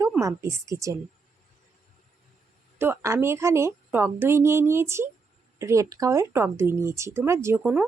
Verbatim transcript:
Two Mampi's kitchen. তো আমি এখানে টক দই নিয়ে নিয়েছি, রেড কাউয়ের টক দই নিয়েছি, তোমরা যে কোনো